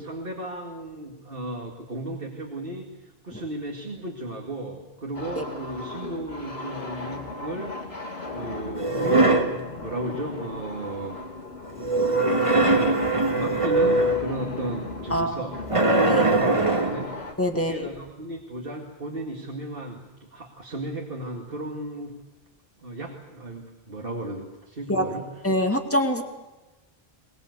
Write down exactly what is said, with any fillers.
상대방 어, 그 공동 대표분이 구스님의 신분증하고 그리고 그 신분을 그 뭐라고 그러죠? 어, 맡기는 그런 어떤 증서. 아. 네네. 본인 도장 본인이 서명한 서명했거나 한 그런 어, 약 뭐라고 그러지? 네, 확정.